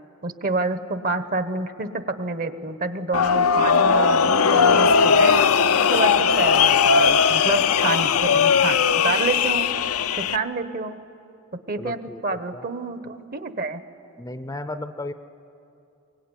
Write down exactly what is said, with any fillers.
उसके बाद उसको पाँच सात मिनट फिर से पकने देती हूँ ताकि दोनों पानी में मिक्स हो जाए। उसके बाद फिर तैयार होता है, मतलब छान छान उतार लेती हूँ, फिर छान लेती हूँ, तो पीते चलो हैं तो ठीक है स्वाद लो। यार। तुम तुम पिए चाय? नहीं, मैं मतलब कभी